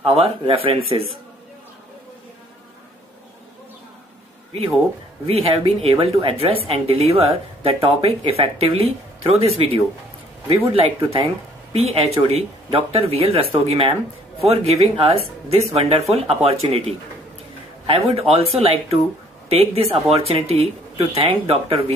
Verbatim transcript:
our references. We hope we have been able to address and deliver the topic effectively through this video. We would like to thank P H O D Doctor V L Rastogi ma'am for giving us this wonderful opportunity. I would also like to take this opportunity to thank Doctor V